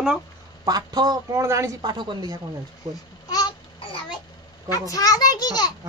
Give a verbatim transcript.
पाठ कौन जानी पाठ कौन देखा कौन जानी अच्छा